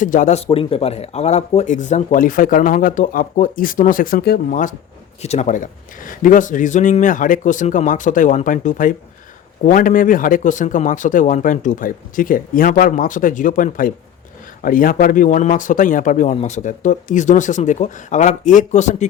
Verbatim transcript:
सबसे ज़्यादा scoring paper है। अगर आपको एग्ज़ाम क्वालिफाई करना होगा तो आपको इस दोनों सेक्शन के मार्क्स खींचना पड़ेगा। बिकॉज रीजनिंग में हर एक क्वेश्चन का मार्क्स होता है one point two five, quant में भी हर एक क्वेश्चन का मार्क्स होता है वन पॉइंट टू फाइव। ठीक है, यहाँ पर मार्क्स होता है जीरो पॉइंट फाइव और यहाँ पर भी वन मार्क्स होता है, यहाँ पर भी वन मार्क्स होता है। तो इस दोनों सेक्शन देखो, अगर आप एक क्वेश्चन ठीक